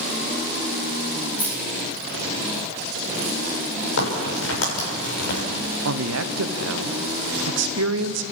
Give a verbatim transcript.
On the active panel, experience